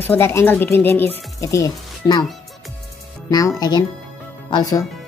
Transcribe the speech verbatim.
So that angle between them is eighty. Now now again also